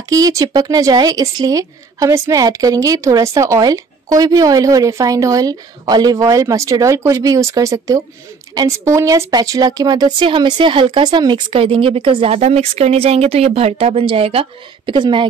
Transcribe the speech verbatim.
कि ये चिपक ना जाए, इसलिए हम इसमें ऐड करेंगे थोड़ा सा ऑयल। कोई भी ऑयल हो, refined oil, olive oil, mustard oil, कुछ भी यूज़ कर सकते हो। एंड स्पून या स्पैचुला की मदद से हम इसे हल्का सा मिक्स कर देंगे, बिकॉज ज़्यादा मिक्स करने जाएंगे तो ये भरता बन जाएगा, बिकॉज